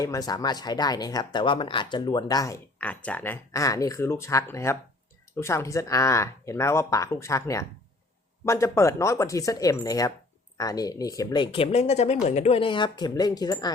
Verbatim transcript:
มันสามารถใช้ได้นะครับแต่ว่ามันอาจจะลวนได้อาจจะนะอ่านี่คือลูกชักนะครับลูกชัก ที เซด อาร์ เห็นไหมว่าปากลูกชักเนี่ยมันจะเปิดน้อยกว่า ที เซด เอ็ม นะครับอ่านี่นี่เข็มเร่งเข็มเร่งก็จะไม่เหมือนกันด้วยนะครับเข็มเร่ง ที เซด อาร์